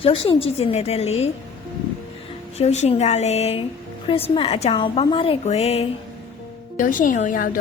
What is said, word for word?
ရုပ်ရှင်ကြည့်ကျင်နေတဲ့လေရုပ်ရှင်ကလည်းခရစ်စမတ်အကြောင်းပါမတဲ့ကွယ်ရုပ်ရှင်ရောရောက်